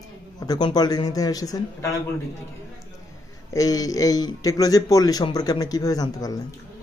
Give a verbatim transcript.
আপনি কোন পলিটেকনিক থেকে এসেছেন? টাঙ্গাইল পলিটেকনিক থেকে। এই এই টেকনোলজি পল্লী সম্পর্কে আপনি কিভাবে জানতে পারলেন?